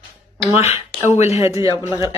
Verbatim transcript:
اول هديه والله غير